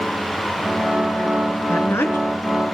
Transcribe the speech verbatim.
That night,